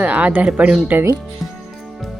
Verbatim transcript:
ఆధారపడి ఉంటుంది.